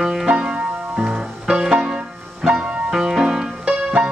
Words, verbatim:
(no speech)